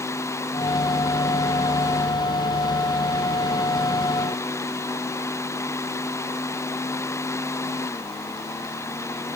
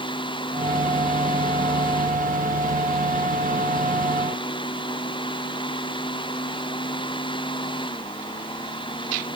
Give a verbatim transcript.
(no speech)